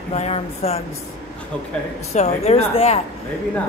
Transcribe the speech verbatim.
my armed thugs. Okay. So maybe there's not. that. Maybe not.